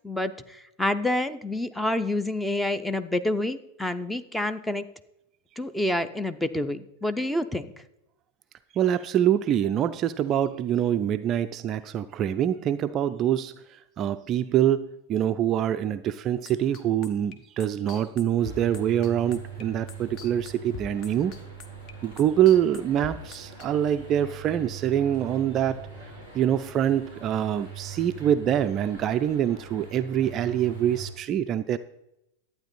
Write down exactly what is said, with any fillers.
But at the end, we are using A I in a better way and we can connect to A I in a better way. What do you think? Well, absolutely. Not just about, you know, midnight snacks or craving. Think about those uh, people, you know, who are in a different city, who n- does not knows their way around in that particular city. They're new. Google Maps are like their friend sitting on that, you know, front uh, seat with them and guiding them through every alley, every street. And that